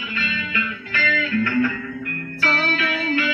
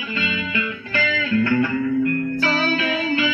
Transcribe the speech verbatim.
(no speech)